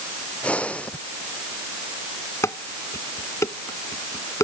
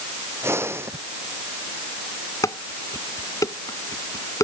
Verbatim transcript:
(no speech)